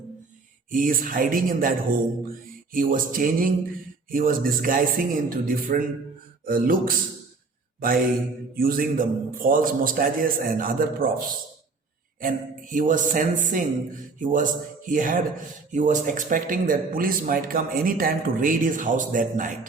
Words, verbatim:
He is hiding in that home. He was changing, he was disguising into different uh, looks by using the false mustaches and other props. And he was sensing, he was, he had, he was expecting that police might come anytime to raid his house that night.